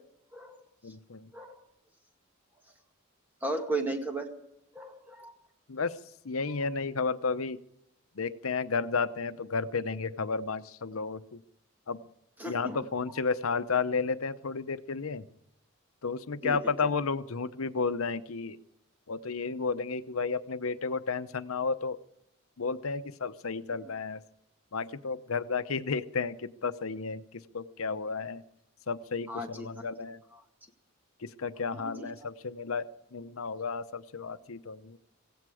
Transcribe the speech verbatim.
और कोई नई खबर? बस यही है नई खबर तो अभी देखते हैं, घर जाते हैं तो घर पे लेंगे खबर बाकी सब लोगों की। अब यहाँ तो फोन से बस हाल चाल ले लेते हैं थोड़ी देर के लिए, तो उसमें क्या ठीक है पता ठीक। वो लोग झूठ भी बोल जाएं कि वो तो ये भी बोलेंगे कि भाई अपने बेटे को टेंशन ना हो, तो बोलते हैं कि सब सही चल रहा है। बाकी तो अब घर जाके ही देखते हैं कितना सही है, किसको क्या हुआ है। सब सही हाँ कुशल जी हाँ मंगल जी है, हाँ जी। किसका क्या हाँ हाल जी है, हाँ। सबसे मिला मिलना होगा, सबसे बातचीत होगी।